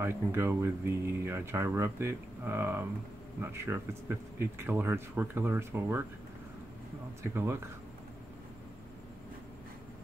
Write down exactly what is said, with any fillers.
I can go with the uh, gyro update. Um, I'm not sure if it's if eight kilohertz, four kilohertz will work. I'll take a look.